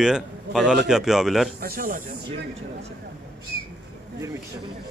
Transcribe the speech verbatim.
Pazarlık yapıyor abiler. Kaç alacağız? yirmi iki. yirmi iki.